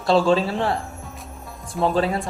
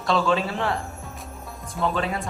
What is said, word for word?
Kalau gorengan mah semua gorengan